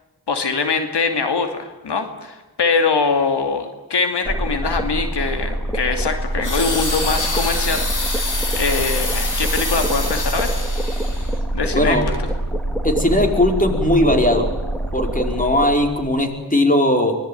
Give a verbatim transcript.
posiblemente me aburra, ¿no? Pero, ¿qué me recomiendas a mí que, que exacto, que vengo de un mundo más comercial? Eh, ¿qué película puedo empezar a ver? De cine de Bueno, culto. el cine de culto es muy variado, porque no hay como un estilo